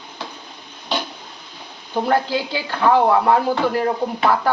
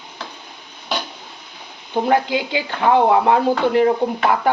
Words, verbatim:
তোমরা কে কে খাও আমার মতন এরকম পাতা